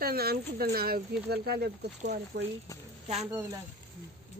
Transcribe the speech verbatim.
అనుకుంటున్నా పీతలు కాదు ఎప్పుకొచ్చుకోవాలి పోయి చాలా రోజులు